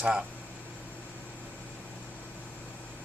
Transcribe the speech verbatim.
top.